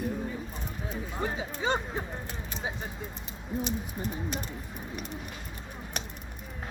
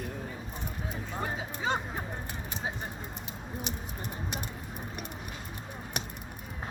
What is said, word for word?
Ja, die ist mein Heim.